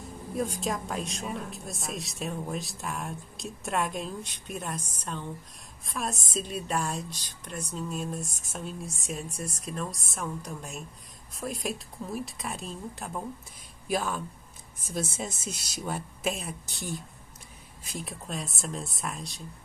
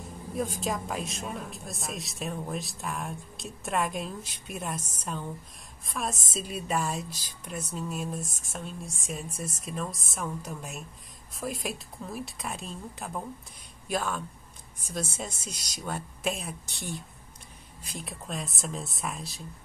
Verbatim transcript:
E eu fiquei apaixonada. Que vocês tenham gostado, que traga inspiração, facilidade para as meninas que são iniciantes, as que não são também. Foi feito com muito carinho, tá bom? E ó, se você assistiu até aqui, fica com essa mensagem.